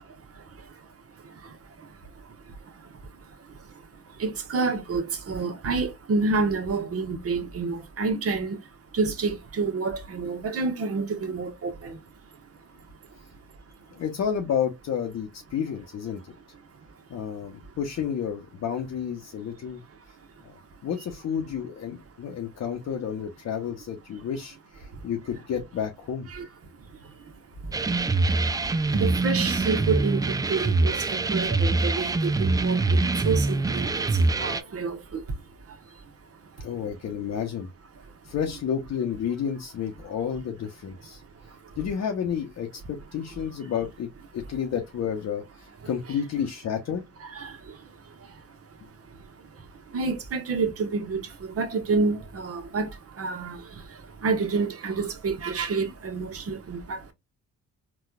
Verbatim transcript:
Escargots. Uh, I have never been brave enough. I tend to stick to what I know, but I'm trying to be more open. It's all about uh, the experience, isn't it? Um, pushing your boundaries a little. Uh, what's a food you, en- you know, encountered on your travels that you wish you could get back home? The fresh seafood in Italy is incredible. The way they import it so simply and so flavorful. Oh, I can imagine. Fresh local ingredients make all the difference. Did you have any expectations about it, Italy that were uh, completely shattered? I expected it to be beautiful, but it didn't. Uh, but uh, I didn't anticipate the sheer emotional impact.